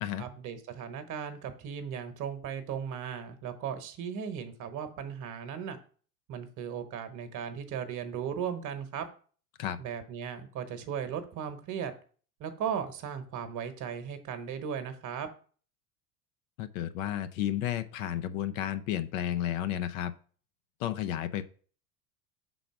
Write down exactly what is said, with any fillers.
อะฮะอัปเดตสถานการณ์กับทีมอย่างตรงไปตรงมาแล้วก็ชี้ให้เห็นครับว่าปัญหานั้นน่ะมันคือโอกาสในการที่จะเรียนรู้ร่วมกันครับครับแบบเนี้ยก็จะช่วยลดความเครียดแล้วก็สร้างความไว้ใจให้กันได้ด้วยนะครับ ถ้าเกิดว่าทีมแรกผ่านกระบวนการเปลี่ยนแปลงแล้วเนี่ยนะครับต้องขยายไป